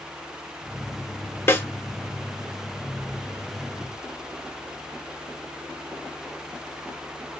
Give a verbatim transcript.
(no speech)